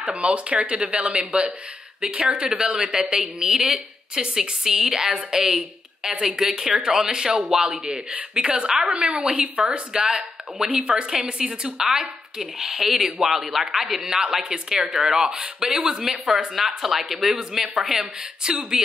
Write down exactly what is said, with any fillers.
the most character development, but the character development that they needed to succeed as a as a good character on the show, Wally did. Because I remember when he first got, when he first came in season two, I fucking hated Wally. Like, I did not like his character at all. But it was meant for us not to like it. But it was meant for him to be